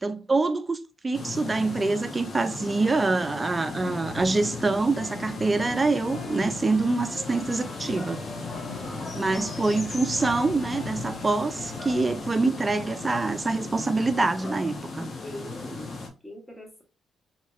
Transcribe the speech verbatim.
Então, todo o custo fixo da empresa, quem fazia a a a gestão dessa carteira era eu, né, sendo uma assistente executiva. Mas foi em função, né, dessa pós que foi me entregue essa essa responsabilidade na época. Que interessa